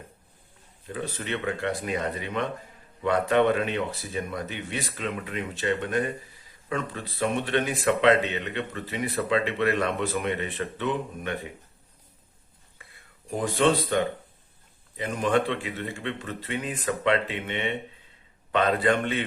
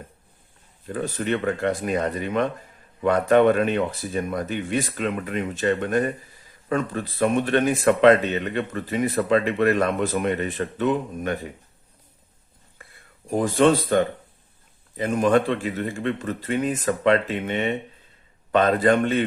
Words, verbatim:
બરાબર. સૂર્યપ્રકાશની હાજરીમાં વાતાવરણીય ઓક્સિજનમાંથી વીસ કિલોમીટરની ઊંચાઈ બને છે, પણ સમુદ્રની સપાટી એટલે કે પૃથ્વીની સપાટી પર એ લાંબો સમય રહી શકતું નથી. ઓઝોન સ્તર એનું મહત્વ કીધું છે કે ભાઈ પૃથ્વીની સપાટીને પારજાંબલી